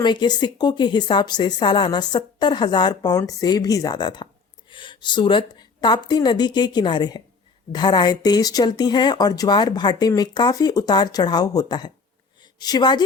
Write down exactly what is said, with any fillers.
समय के सिक्कों के हिसाब से सालाना सत्तर हजार पाउंड से भी ज्यादा था। सूरत ताप्ती नदी के किनारे है। धाराएं तेज चलती हैं और ज्वार भाटे में काफी उतार चढ़ाव होता है। शिवाजी